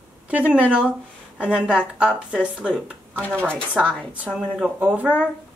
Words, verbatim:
through the middle, and then back up this loop on the right side. So I'm going to go over